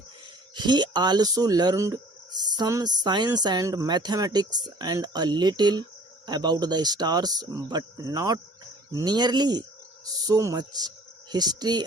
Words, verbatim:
He also learned some science and mathematics and a little about the stars, but not nearly so much history